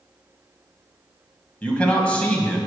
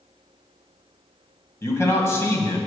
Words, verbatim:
You cannot see him